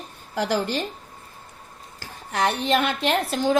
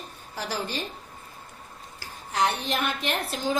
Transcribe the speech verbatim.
அதோடு यहाँ के सिमुड़